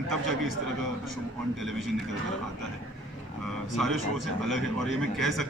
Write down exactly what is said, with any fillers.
तब जाके इस तरह का शो ऑन टेलीविजन निकल कर आता है। आ, सारे शो से अलग है और ये मैं कह सकता